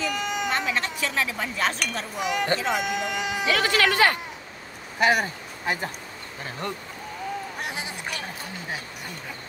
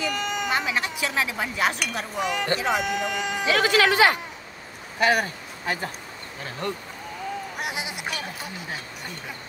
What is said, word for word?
Mama nakachir na depan jasu garwo. Kira abilo. Jadi kucing lu sa? Kare kare. Aja. Kare.